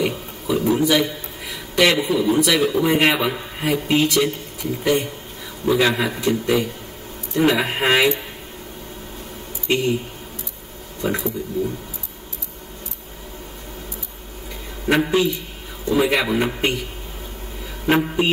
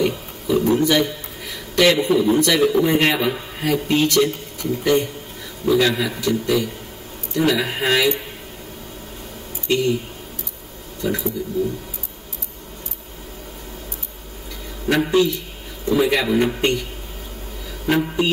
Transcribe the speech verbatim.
phẩy bốn giây, t bằng không phẩy bốn giây, vậy omega bằng hai pi trên trên t, omega hai pi trên t, tức là hai pi phần không phẩy bốn. năm pi, omega bằng năm pi. năm pi